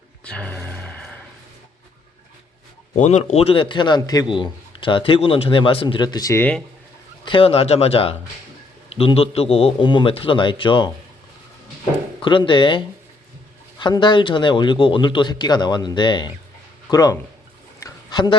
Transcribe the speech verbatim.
자, 오늘 오전에 태어난 대구. 자, 대구는 전에 말씀드렸듯이 태어나자마자 눈도 뜨고 온몸에 털도 나 있죠. 그런데 한 달 전에 올리고 오늘 또 새끼가 나왔는데, 그럼 한 달